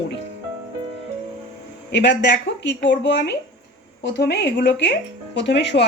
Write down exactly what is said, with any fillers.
করি। এবার দেখো কি করব আমি। প্রথমে এগুলোকে প্রথমে